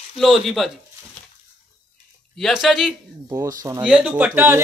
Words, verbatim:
लो जी भाजी, यस है जी, बहुत सोना। ये दुपट्टा